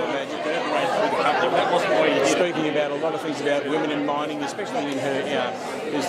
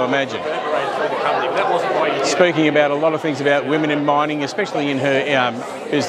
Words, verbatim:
Imagine. That wasn't why you did Speaking it. about a lot of things about women in mining, especially in her um, business.